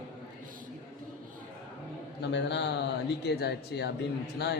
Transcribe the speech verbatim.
நம்ம எதனா லீக்கேஜ் ஆகிடுச்சு அப்படின்னுச்சுன்னா